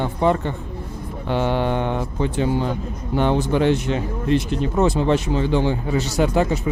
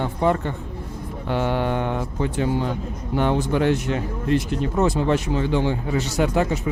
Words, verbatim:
В парках, потім на узбережжі річки Дніпро. Ось ми бачимо, відомий режисер також